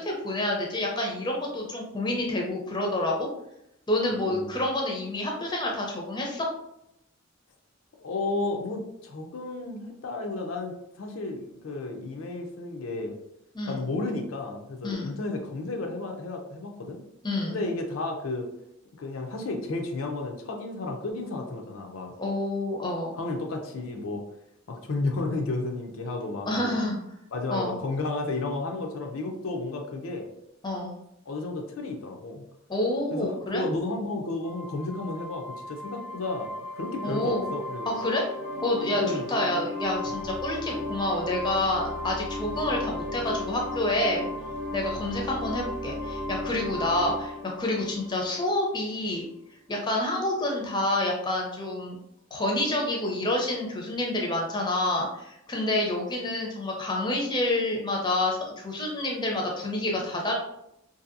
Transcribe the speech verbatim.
어떻게 보내야 되지?' 약간 이런 것도 좀 고민이 되고 그러더라고. 너는 뭐 그런 음. 거는 이미 학교 생활 다 적응했어? 어 뭐 적응했다기보다 난 사실 그 이메일 쓰는 게 나도 음. 모르니까 그래서 음. 인터넷에 검색을 해 봤 해 봤 해 봤거든. 음. 근데 이게 다 그 그냥 사실 제일 중요한 거는 첫인사랑 끝인사 같은 거잖아. 막 어 어. 항을 똑같이 뭐 막 존경하는 교수님께 하고 막 뭐 마지막에 막 어. 건강하세요 이런 거 하는 것처럼 미국도 뭔가 그게 어. 어느 정도 틀이 있더라고. 그래서 오 그거 그래? 너도 한번 그거 한번 검색 한번 해 봐. 그거 진짜 생각보다 그렇게 별거 어. 없어. 아 그리고 그래? 어 야 음. 좋다. 야 야 진짜 꿀팁 고마워. 내가 아직 적응을 다 못 해 가지고 학교에 내가 검색 한번 해 볼게. 야 그리고 나 야 그리고 진짜 수업이 약간 한국은 다 약간 좀 권위적이고 이러신 교수님들이 많잖아. 근데 여기는 정말 강의실마다 서 교수님들마다 분위기가 다 다르